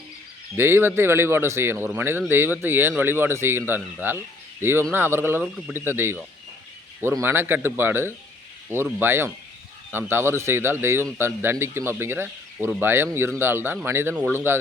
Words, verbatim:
தெய்வத்தை வழிபாடு செய்யணும். ஒரு மனிதன் தெய்வத்தை ஏன் வழிபாடு செய்கின்றான் என்றால், தெய்வம்னா அவர்களுக்கு பிடித்த தெய்வம். ஒரு மனக்கட்டுப்பாடு, ஒரு பயம், நாம் தவறு செய்தால் தெய்வம் தண்டிக்கும் அப்படிங்கிற ஒரு பயம் இருந்தால்தான் மனிதன் ஒழுங்காக